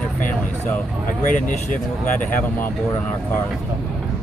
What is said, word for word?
their families. So a great initiative, and we're glad to have them on board on our cars.